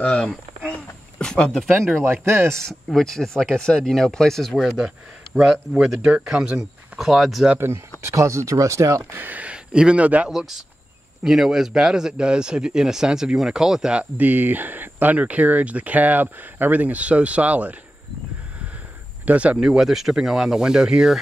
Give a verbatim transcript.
um, of the fender like this, which is, like I said, you know, places where the where the dirt comes and clods up and causes it to rust out. Even though that looks, you know, as bad as it does, if, in a sense, if you want to call it that, the undercarriage, the cab, everything is so solid. It does have new weather stripping around the window here.